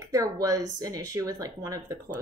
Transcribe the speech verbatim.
there was an issue with like one of the clothes